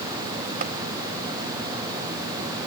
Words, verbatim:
(no speech)